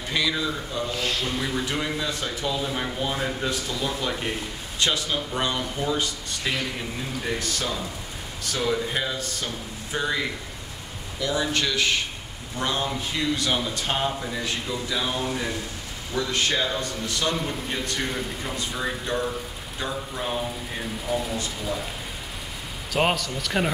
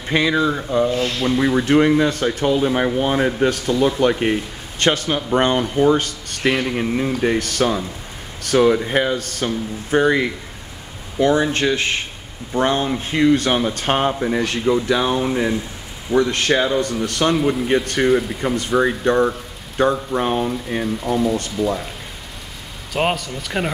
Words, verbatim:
Painter, uh, when we were doing this, I told him I wanted this to look like a chestnut brown horse standing in noonday sun. So it has some very orangish brown hues on the top, and as you go down and where the shadows and the sun wouldn't get to, it becomes very dark, dark brown and almost black. It's awesome. It's kind of